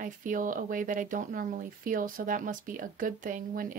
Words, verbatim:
I feel a way that I don't normally feel, so that must be a good thing when